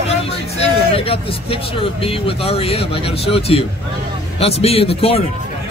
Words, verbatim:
I got this picture of me with R E M. I got to show it to you. That's me in the corner.